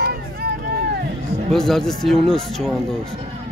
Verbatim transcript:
Biz артист Yunus Çavandozov.